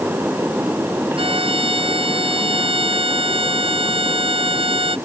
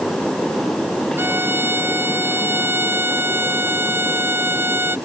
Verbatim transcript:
(no speech)